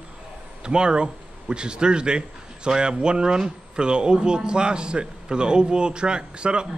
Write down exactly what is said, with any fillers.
tomorrow, which is Thursday. So I have one run for the oval class, for the oval track setup,